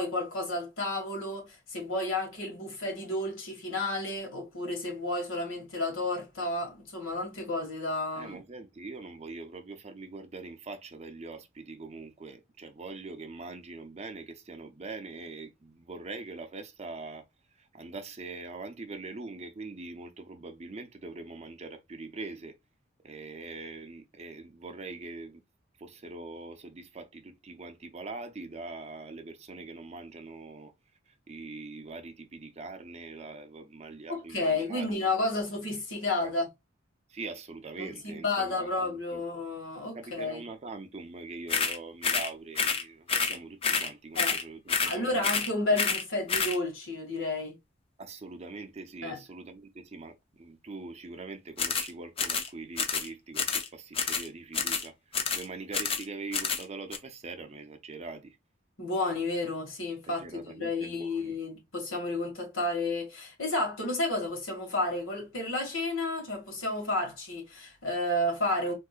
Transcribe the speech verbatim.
qualcosa al tavolo, se vuoi anche il buffet di dolci finale, oppure se vuoi solamente la torta, insomma, tante cose Eh, da... ma senti, io non voglio proprio farli guardare in faccia dagli ospiti comunque, cioè voglio che mangino bene, che stiano bene e vorrei che la festa andasse avanti per le lunghe, quindi molto probabilmente dovremo mangiare a più riprese e, e vorrei che fossero soddisfatti tutti quanti i palati, dalle persone che non mangiano i vari tipi di carne, la, ma gli altri tipi di Ok, quindi carne. una cosa sofisticata, Sì, non assolutamente, si bada insomma, proprio... capiterà Ok. una tantum che io mi laurei, sappiamo tutti quanti quanto Eh, so- quanto sono allora anche un bel importanti. buffet di dolci, io direi. Assolutamente sì, Eh. assolutamente sì, ma mm, tu sicuramente conosci qualcuno a cui riferirti, qualche pasticceria di fiducia. Quei manicaretti che avevi portato alla tua festa erano esagerati, Buoni, vero? Sì, infatti esageratamente buoni. dovrei... possiamo ricontattare... Esatto, lo sai cosa possiamo fare? Col- Per la cena, cioè possiamo farci eh, fare